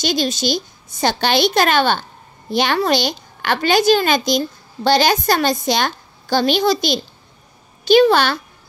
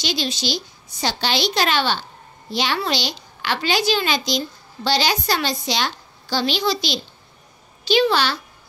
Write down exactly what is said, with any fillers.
दिवशी सकाळी करावा. यामुळे आपल्या जीवनातील बऱ्याच समस्या कमी होतील किंवा